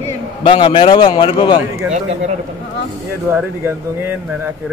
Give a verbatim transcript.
Bang, kamera bang, mana pak bang? Lihat kamera depan. Iya, dua hari digantungin dan akhirnya